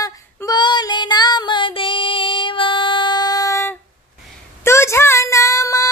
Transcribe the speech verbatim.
बोले नामदेवा तुझा नामा